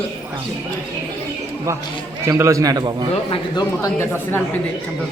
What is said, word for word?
బా చెమటలు వచ్చినాయట పాపం. నాకు ఇదో మొత్తం జట్ వస్తుంది అనిపింది చెమటలు.